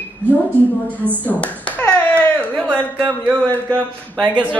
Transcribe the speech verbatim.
Your debot has stopped. Hey, you're welcome, you're welcome. ഭയങ്കര